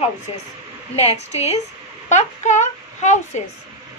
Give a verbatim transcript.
houses. Next is pakka houses.